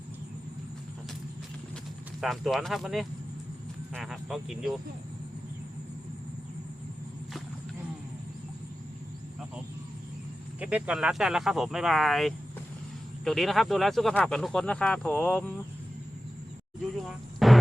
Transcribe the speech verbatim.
สามตัวนะครับวันนี้นะครับก็กินอยู่ครับผมเก็บเบ็ดก่อนรัดได้แล้วครับผมบ๊ายบายจุดนี้นะครับดูแลสุขภาพกันทุกคนนะครับผมยูยูฮะ